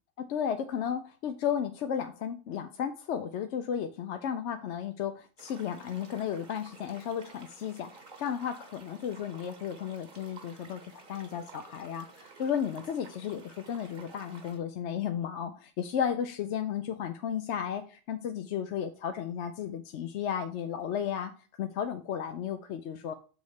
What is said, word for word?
啊，对，就可能一周你去个两三两三次，我觉得就是说也挺好。这样的话可能一周七天嘛，你们可能有一半时间，哎，稍微喘息一下，这样的话可能就是说你们也会有更多的精力，就是说都去陪伴一下小孩呀。就是说你们自己其实有的时候真的就是说大人工作现在也忙，也需要一个时间可能去缓冲一下，哎，让自己就是说也调整一下自己的情绪呀，以及劳累呀，可能调整过来，你又可以就是说